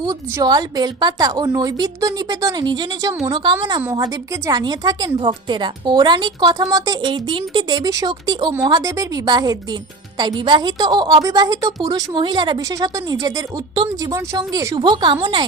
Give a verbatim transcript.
দুধ, জল, বেলপাতা ও নৈবেদ্য নিবেদনে নিজ নিজ মনোকামনা মহাদেবকে জানিয়ে থাকেন ভক্তেরা। পৌরাণিক কথা মতে এই দিনটি দেবী শক্তি ও মহাদেবের বিবাহের দিন। তাই বিবাহিত ও অবিবাহিত পুরুষ মহিলারা বিশেষত নিজেদের উত্তম জীবন সঙ্গীর শুভ কামনায়